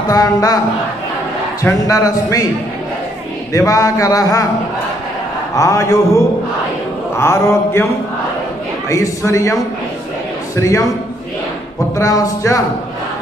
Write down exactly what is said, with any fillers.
मार्तांड चंडरश्मि दिवाकरः आयुः आरोग्यम ऐश्वर्यम श्रियम पुत्राश्च